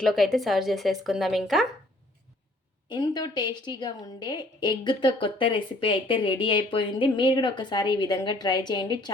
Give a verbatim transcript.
ప్లేట్లోకి అయితే సర్వ్ చేసేసుకుందాం. ఇంకా ఎంతో టేస్టీగా ఉండే ఎగ్తో కొత్త రెసిపీ అయితే రెడీ అయిపోయింది. మీరు కూడా ఒకసారి ఈ విధంగా ట్రై చేయండి.